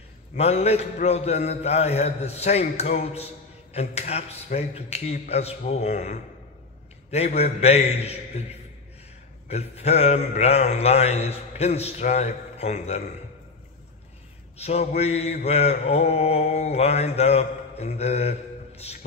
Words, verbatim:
My little brother and I had the same coats and caps made to keep us warm. They were beige with, with firm brown lines, pinstripe on them. So we were all lined up in the